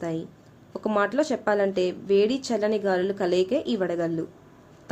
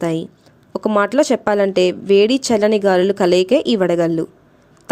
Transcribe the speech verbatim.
వస్తాయి. ఒక మాటలో చెప్పాలంటే వేడి చల్లని గాలులు కలయికే ఈ వడగళ్ళు.